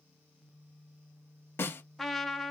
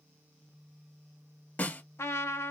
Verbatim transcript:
(no speech)